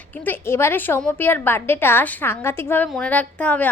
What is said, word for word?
কিন্তু এবারে সৌম্যপ্রিয়ার বার্থডেটা সাংঘাতিকভাবে মনে রাখতে হবে